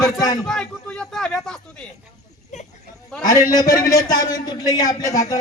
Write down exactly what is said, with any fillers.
बायको तुझ्या ताब्यात असतो ते. अरे लबर बिले चालून तुटले आपल्या हातात.